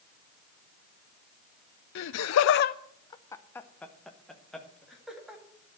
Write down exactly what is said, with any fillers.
(no speech)